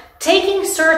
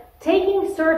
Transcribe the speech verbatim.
Taking certain